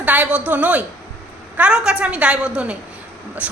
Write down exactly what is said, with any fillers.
দায়বদ্ধ নই, কারো কাছে আমি দায়বদ্ধ নই।